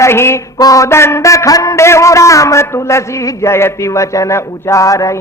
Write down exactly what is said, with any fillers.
कोदंड खंडे राम तुलसी जयति वचन उचारहि।